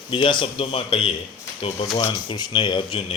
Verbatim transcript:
બીજા શબ્દોમાં કહીએ તો ભગવાન કૃષ્ણએ અર્જુનને